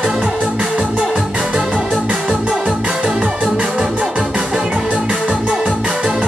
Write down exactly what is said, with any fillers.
(no speech)